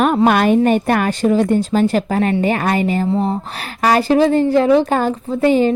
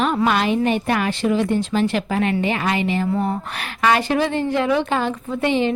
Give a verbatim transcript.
మా ఆయన్ని అయితే ఆశీర్వదించమని చెప్పానండి. ఆయన ఏమో ఆశీర్వదించారు, కాకపోతే